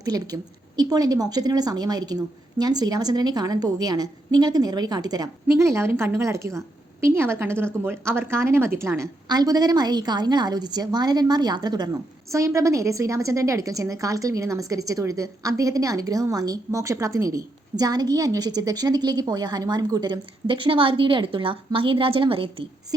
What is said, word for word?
ലഭിക്കും. ഇപ്പോൾ എൻ്റെ മോക്ഷത്തിനുള്ള സമയമായിരിക്കുന്നു. ഞാൻ ശ്രീരാമചന്ദ്രനെ കാണാൻ പോവുകയാണ്. നിങ്ങൾക്ക് നേർവഴി കാട്ടിത്തരാം. നിങ്ങൾ എല്ലാവരും കണ്ണുകൾ അടയ്ക്കുക. പിന്നെ അവർ കണ്ണു തുറക്കുമ്പോൾ അവർ കാനന മധ്യത്തിലാണ്. അത്ഭുതകരമായ ഈ കാര്യങ്ങൾ ആലോചിച്ച് വാനരന്മാർ യാത്ര തുടർന്നു. സ്വയംപ്രഭ നേരെ ശ്രീരാമചന്ദ്രന്റെ അടുക്കൽ ചെന്ന് കാൽക്കൽ വീണ് നമസ്കരിച്ച് തൊഴുത് അദ്ദേഹത്തിന്റെ അനുഗ്രഹവും വാങ്ങി മോക്ഷപ്രാപ്തി നേടി. ജാനകിയെ അന്വേഷിച്ച് ദക്ഷിണ ദിക്കിലേക്ക് പോയ ഹനുമാനും കൂട്ടരും ദക്ഷിണവാരുതിയുടെ അടുത്തുള്ള മഹേന്ദ്രാചലം വരെ എത്തി.